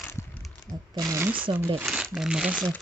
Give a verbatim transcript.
At uh, nami song det dan magasa